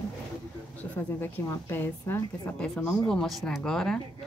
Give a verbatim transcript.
Estou fazendo aqui uma peça, que essa peça eu não vou mostrar agora,